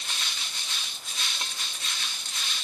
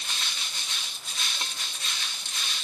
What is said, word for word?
(no speech)